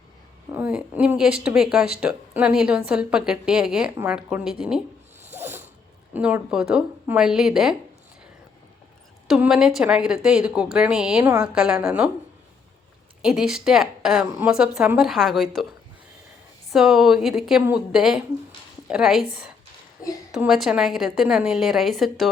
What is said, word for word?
ನಿಮಗೆ ಎಷ್ಟು ಬೇಕೋ ಅಷ್ಟು ನಾನು ಇಲ್ಲಿ ಒಂದು ಸ್ವಲ್ಪ ಗಟ್ಟಿಯಾಗೆ ಮಾಡ್ಕೊಂಡಿದ್ದೀನಿ. ನೋಡ್ಬೋದು ಮಳ್ಳಿದೆ, ತುಂಬಾ ಚೆನ್ನಾಗಿರುತ್ತೆ. ಇದಕ್ಕೆ ಒಗ್ಗರಣೆ ಏನೂ ಹಾಕಲ್ಲ ನಾನು, ಇದಿಷ್ಟೇ. ಮೊಸಪ್ಪು ಸಾಂಬಾರು ಆಗೋಯ್ತು. ಸೊ ಇದಕ್ಕೆ ಮುದ್ದೆ, ರೈಸ್ ತುಂಬ ಚೆನ್ನಾಗಿರುತ್ತೆ. ನಾನಿಲ್ಲಿ ರೈಸಿಗೆ ತೋ